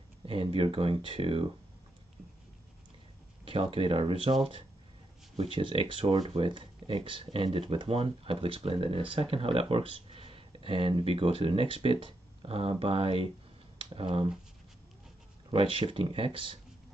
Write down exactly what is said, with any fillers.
and we are going to calculate our result, which is X O R'd with X ended with one. I will explain that in a second how that works. And we go to the next bit uh, by um, right shifting X